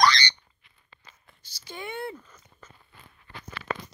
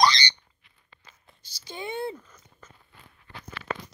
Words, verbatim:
Scared.